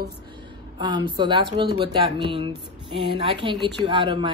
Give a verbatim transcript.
Um, so that's really what that means. And I can't get you out of my